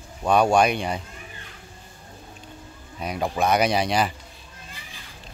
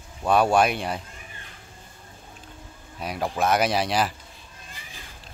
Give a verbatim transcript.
Quá quái cả nhà, hàng độc lạ cả nhà nha.